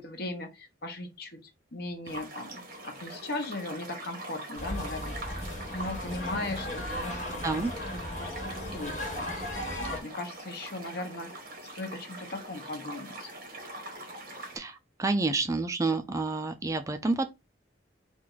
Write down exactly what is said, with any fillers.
время пожить чуть менее, там, как мы сейчас живем, не так комфортно, да, наверное. Но понимаешь, что Да. и, мне кажется, еще, наверное, стоит о чем-то таком подумать. Конечно, нужно а, и об этом